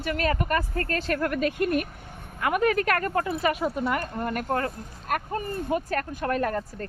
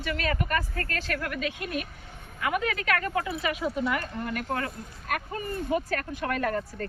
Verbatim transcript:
আমি এত কাছ থেকে সেভাবে দেখিনি। আমাদের এদিকে আগে পটল চাষ হতো না, মানে এখন হচ্ছে, এখন সবাই লাগাচ্ছে।